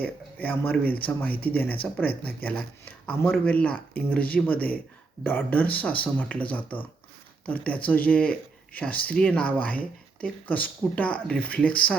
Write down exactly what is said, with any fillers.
अमरवेलचा माहिती देण्याचा प्रयत्न केला. अमरवेलला इंग्रजीमध्ये डॉडर्स असं म्हटलं जातं. तर त्याचं जे शास्त्रीय नाव आहे ते कस्कुटा रिफ्लेक्सा